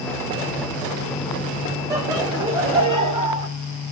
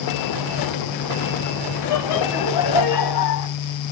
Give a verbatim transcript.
(no speech)